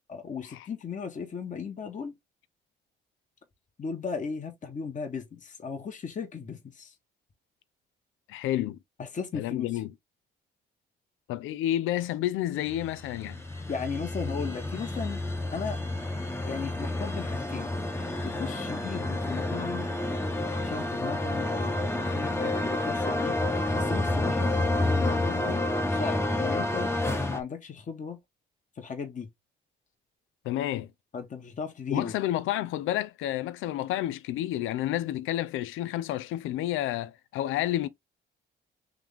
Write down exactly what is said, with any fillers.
و60% ولا سبعين في المية الباقيين بقى دول، دول بقى ايه، هفتح بيهم بقى بيزنس او اخش شركه بيزنس حلو. استثمر كلام فلوسي. جميل. طب ايه ايه مثلا بيزنس زي ايه مثلا يعني؟ يعني مثلا هقول لك، في مثلا انا يعني محتاج من حاجتين، مش شريك في مكان عشان افتح مطعم او شركه خاصه بيه. بس انا الصراحه صعب لو انت ما عندكش خبره في الحاجات دي، تمام. فانت مش هتعرف تديره. ومكسب المطاعم خد بالك، آه، مكسب المطاعم مش كبير، يعني الناس بتتكلم في عشرين خمسة وعشرين في المية او اقل من